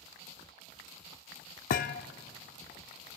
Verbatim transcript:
(no speech)